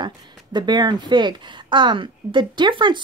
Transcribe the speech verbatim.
the Baron Fig. Um, the difference